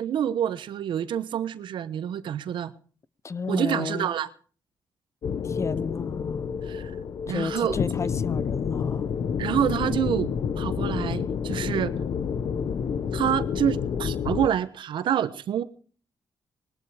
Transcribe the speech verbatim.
路过的时候有一阵风，是不是你都会感受到？我就感受到了。天哪，然后这太吓人了。然后他就跑过来，就是他就是爬过来，爬到从